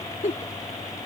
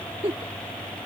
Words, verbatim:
(no speech)